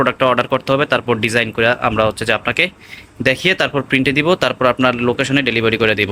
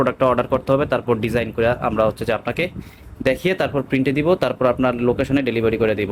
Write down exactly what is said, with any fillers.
প্রোডাক্টটা অর্ডার করতে হবে, তারপর ডিজাইন করে আমরা হচ্ছে যে আপনাকে দেখিয়ে তারপর প্রিন্টে দিব, তারপর আপনার লোকেশনে ডেলিভারি করে দিব।